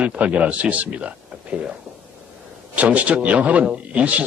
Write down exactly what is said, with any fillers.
확인할 수 있습니다. 정치적 영합은 일시